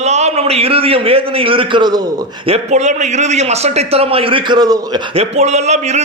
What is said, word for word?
எப்பொழுதெல்லாம் நம்முடைய இருதயம் வேதனையில் இருக்கிறதோ, எப்பொழுதெல்லாம் நம்முடைய இருதயம் அசட்டைத்தனமாய் இருக்கிறதோ, எப்பொழுதெல்லாம்